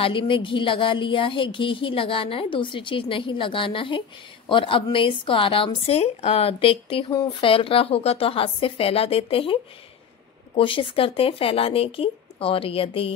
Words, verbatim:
थाली में घी लगा लिया है, घी ही लगाना है, दूसरी चीज नहीं लगाना है। और अब मैं इसको आराम से आ, देखती हूँ, फैल रहा होगा तो हाथ से फैला देते हैं, कोशिश करते हैं फैलाने की। और यदि